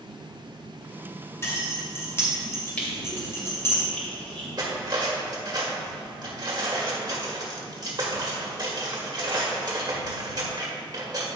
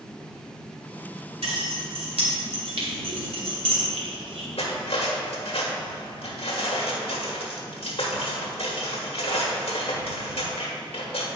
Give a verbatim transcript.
(no speech)